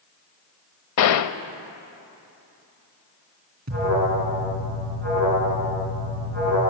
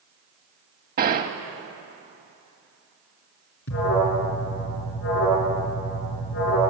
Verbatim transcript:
(no speech)